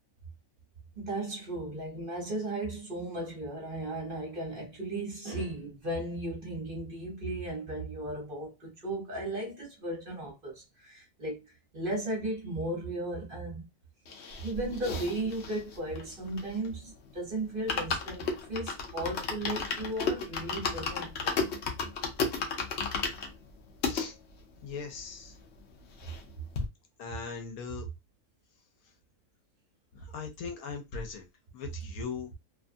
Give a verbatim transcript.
That's true. Like messages hide so much here, I, and I can actually see when you thinking deeply and when you are about to joke. I like this version of us, like less edit, more real, and even the way you get quiet sometimes doesn't feel distant. It feels thoughtful, like you are really present. Yes, and uh, I think I'm present with you